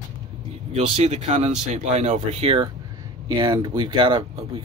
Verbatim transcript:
you'll see the condensate line over here, and we've got a we